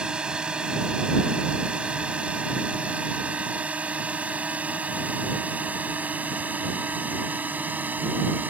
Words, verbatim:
(no speech)